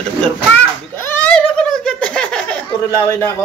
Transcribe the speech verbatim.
Doktor, ay, naku, naku, ganda. Puro laway na ako.